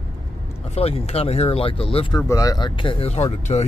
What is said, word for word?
I feel like you can kind of hear like the lifter, but I, I can't, it's hard to tell.